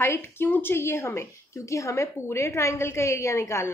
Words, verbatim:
Height क्यों चाहिए हमें? क्योंकि हमें पूरे ट्राइंगल का एरिया निकालना